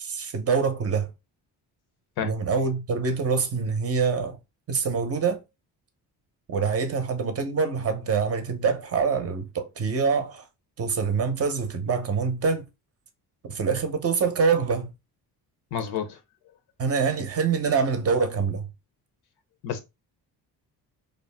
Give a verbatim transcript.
في الدورة كلها، اللي هو فاهم. من أول تربية الراس من هي لسه مولودة، ورعايتها لحد ما تكبر، لحد عملية الذبح على التقطيع، توصل للمنفذ وتتباع كمنتج، وفي الآخر بتوصل كوجبة. مظبوط. أنا يعني حلمي إن أنا أعمل الدورة كاملة. بس